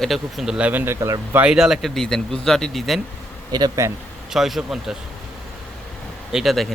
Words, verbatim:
এটা খুব সুন্দর ল্যাভেন্ডার কালার, ভাইরাল একটা ডিজাইন, গুজরাটি ডিজাইন। এটা প্যান্ট ছয়শো পঞ্চাশ। এটা দেখেন